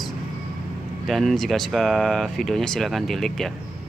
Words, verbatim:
Dan jika suka videonya silahkan di like ya.